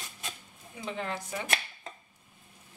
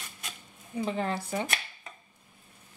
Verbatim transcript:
बघा असं